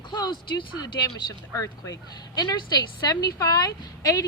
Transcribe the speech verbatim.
Closed due to the damage of the earthquake. Interstate seventy-five, eighty